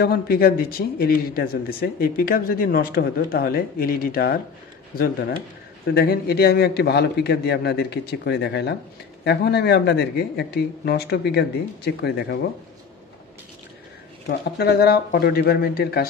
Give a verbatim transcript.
যখন পিকআপ দিচ্ছি এলইডিটা জ্বলতেছে, এই পিকআপ যদি নষ্ট হতো তাহলে এলইডিটা আর জ্বলতো না। তো দেখেন এটি আমি একটি ভালো পিকআপ দিয়ে আপনাদেরকে চেক করে দেখাইলাম। এখন আমি আপনাদেরকে একটি নষ্ট পিকআপ দিয়ে চেক করে দেখাবো। তো আপনারা যারা অটো ডিপার্টমেন্টের কাজ